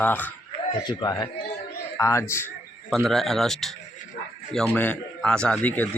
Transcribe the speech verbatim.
हो चुका है। आज पंद्रह अगस्त यौम आज़ादी के दिन